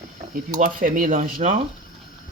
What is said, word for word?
Et puis on va faire mélange là.